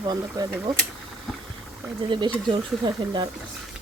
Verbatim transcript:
বন্ধ করে দেবো। যদি বেশি ঝোল শুকায় ফেললে